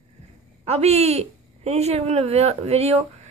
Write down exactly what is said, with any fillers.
I'll be finishing the video